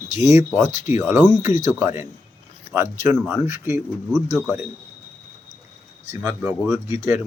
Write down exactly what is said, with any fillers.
যে পথটি অলঙ্কৃত করেন, পাঁচজন মানুষকে উদ্বুদ্ধ করেন। শ্রীমদ্ ভগবদ্গীতার